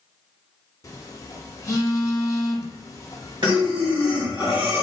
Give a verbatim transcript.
(no speech)